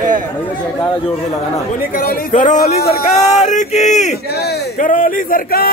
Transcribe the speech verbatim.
जयकारा जोर से लगाना। करौली सरकार की, करौली सरकार।